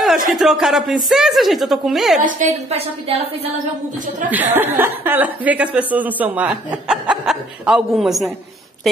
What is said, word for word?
Eu acho que trocaram a princesa, gente. Eu tô com medo. Eu acho que a ida do Pet Shop dela fez ela ver o mundo de outra forma. Ela vê que as pessoas não são más. Algumas, né?